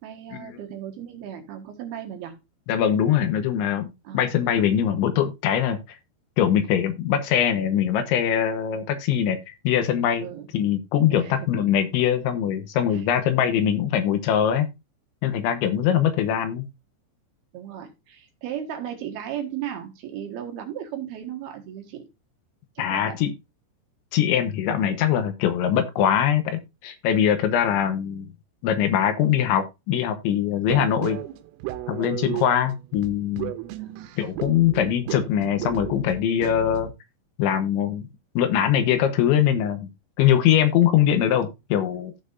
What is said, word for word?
Bay ờ, từ thành phố Hồ Chí Minh về Hải Phòng có sân bay mà nhỉ? Dạ vâng, đúng rồi, nói chung là Ờ, bay sân bay về, nhưng mà mỗi tội cái là kiểu mình phải bắt xe này, mình phải bắt xe ờ, taxi này đi ra sân bay, ừ. thì cũng kiểu tắc đường này kia, xong rồi xong rồi ra sân bay thì mình cũng phải ngồi chờ ấy, nên thành ra kiểu cũng rất là mất thời gian. Đúng rồi. Thế dạo này chị gái em thế nào? Chị lâu lắm rồi không thấy nó gọi gì cho chị. Chắc là À, bận. chị chị em thì dạo này chắc là kiểu là bận quá ấy, tại tại vì là thật ra là đợt này bà ấy cũng đi học đi học thì dưới Hà Nội, học lên chuyên khoa thì kiểu cũng phải đi trực này, xong rồi cũng phải đi ờ, làm luận án này kia các thứ ấy, nên là cứ nhiều khi em cũng không điện được đâu, kiểu